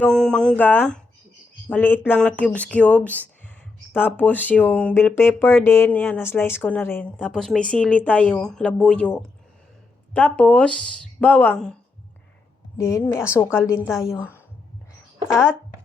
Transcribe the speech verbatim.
Yung mangga, maliit lang na cubes-cubes. Tapos yung bell pepper din, yan, na-slice ko na rin. Tapos may sili tayo, labuyo. Tapos, bawang. Then, may asukal din tayo. At,